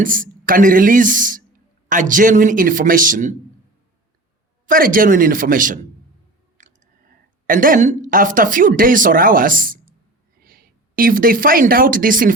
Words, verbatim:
can release a genuine information, very genuine information. And then after a few days or hours, if they find out this information,